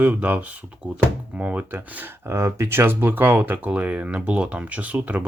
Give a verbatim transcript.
да, в сутку, так мовити. Під час блекаута, коли не було там часу, треба